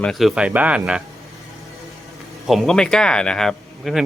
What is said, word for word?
มันคือไฟบ้านนะผมก็ไม่กล้านะครับเพื่อน